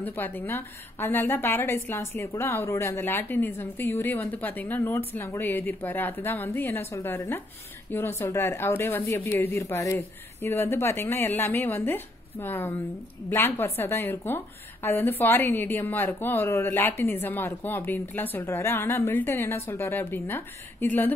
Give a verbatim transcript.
வந்து பாத்தீங்கன்னா அதனாலதான் பாரடைஸ் லாஸ்ட்லயே கூட அவரோட அந்த லாட்டினிசம்க்கு இவரே வந்து பாத்தீங்கன்னா நோட்ஸ் எல்லாம் கூட எழுதியிருப்பாரு. அதுதான் வந்து என்ன சொல்றாருன்னா இவரும் சொல்றாரு அவரே வந்து எப்படி எழுதியிருப்பாரு. இது வந்து பாத்தீங்கன்னா எல்லாமே வந்து பிளாங்க் வர்ஸா தான் இருக்கும். அது வந்து ஃபாரின் இடியமா இருக்கும், அவரோட லாட்டினிசமா இருக்கும் அப்படின்ட்டுலாம் சொல்றாரு. ஆனா மில்டன் என்ன சொல்றாரு அப்படின்னா இதுல வந்து